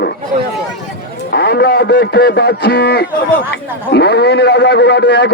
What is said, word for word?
আমরা দেখতে পাচ্ছি মহিন রাজাগুড়াতে